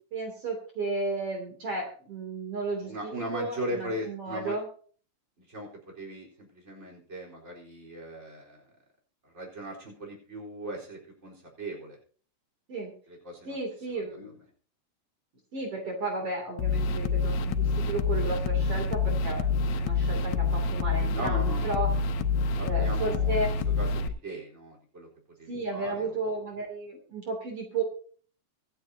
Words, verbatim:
Penso che ceh, mhmm, non lo Una una giustifico maggiore in alcun pre una ma modo. diciamo che potevi semplicemente magari, ehm, ragionarci un po' di più, essere più consapevole Sì, che le cose non sì, stessero sì, andando mhmm, bene. sì, perché poi vabbè, ovviamente ripeto, non giustifico quella la sua scelta perché è una scelta che ha fatto male ai No, no, piani, no, però, ehm, parliamo in forse questo caso di te, no, di quello che potevi Sì, aver fare o avuto magari un po' più di po